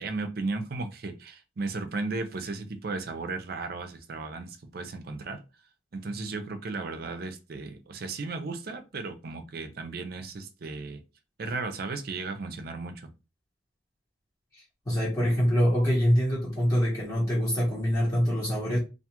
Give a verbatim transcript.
en mi opinión, como que me sorprende pues ese tipo de sabores raros, extravagantes que puedes encontrar. Entonces yo creo que la verdad, este, o sea, sí me gusta, pero como que también es, este, es raro, ¿sabes? Que llega a funcionar mucho. O sea, y por ejemplo, ok, entiendo tu punto de que no te gusta combinar tanto los sabores,